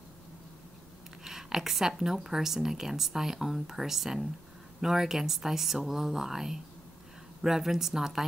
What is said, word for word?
Accept no person against thy own person, nor against thy soul a lie. Reverence not thy